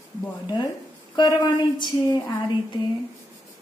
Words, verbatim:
Border કરવાની છે આ રીતે।